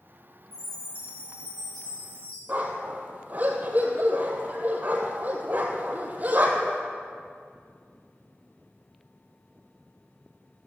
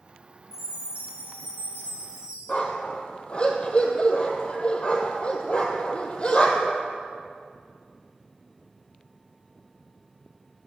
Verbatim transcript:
(no speech)